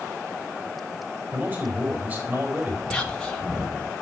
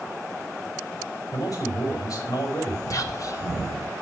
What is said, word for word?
Most of the boys had already finished.